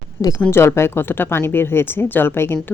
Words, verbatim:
দেখুন জলপাই কতটা পানি বের হয়েছে। জলপাই কিন্তু